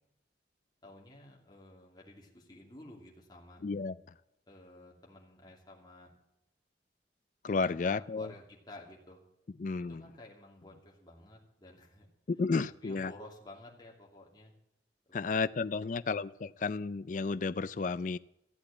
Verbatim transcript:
Taunya, eee, nggak didiskusiin dulu gitu sama, Iya. eee, temen eh, sama Keluarga sama atau keluarga kita gitu. Itu kan mhm. kayak emang boncos banget dan hidupnya Iya. boros banget ya pokoknya, Heeh, eee contohnya kalau misalkan yang udah bersuami.